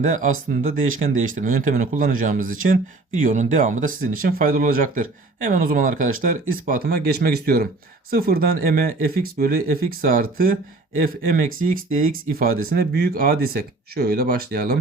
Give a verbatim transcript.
de aslında değişken değiştirme yöntemini kullanacağımız için videonun devamı da sizin için faydalı olacaktır. Hemen o zaman arkadaşlar ispatıma geçmek istiyorum. Sıfırdan m'e fx bölü fx artı f m eksi x dx ifadesine büyük A desek. Şöyle başlayalım.